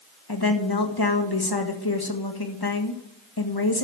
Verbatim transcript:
I then knelt down beside the fearsome-looking thing, and raising